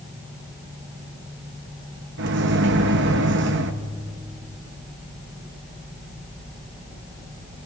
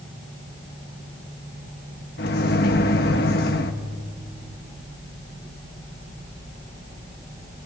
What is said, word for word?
(no speech)